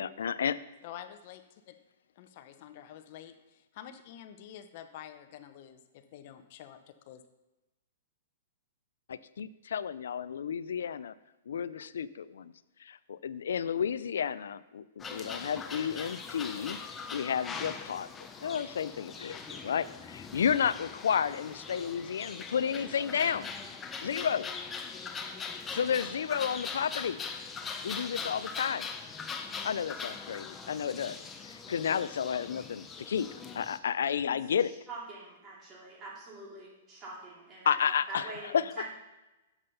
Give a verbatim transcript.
And, and, so I was late to the, I'm sorry, Sandra, I was late. How much E M D is the buyer going to lose if they don't show up to close? I keep telling y'all in Louisiana, we're the stupid ones. In Louisiana, we don't have B and C, we have deposit. Well, same thing as this, right? You're not required in the state of Louisiana to put anything down. Zero. So there's zero on the property. We do this all the time. I know that sounds crazy. I know it does. Because now the seller has nothing to keep. I, I, I get it. Shocking, actually. Absolutely shocking. And I, I, that way,